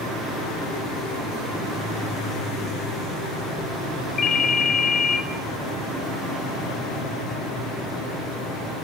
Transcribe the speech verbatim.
(no speech)